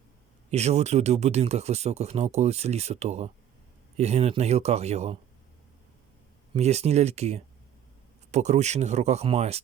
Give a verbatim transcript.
І живуть люди у будинках високих на околиці лісу того, і гинуть на гілках його. М'ясні ляльки, в покручених руках майстра,